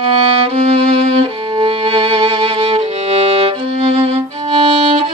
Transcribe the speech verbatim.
(no speech)